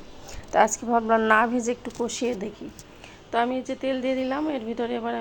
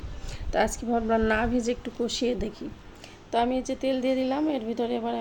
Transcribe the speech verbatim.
তো আজকে ভাবলাম না ভেজে একটু কষিয়ে দেখি। তো আমি এই যে তেল দিয়ে দিলাম, এর ভিতরে এবার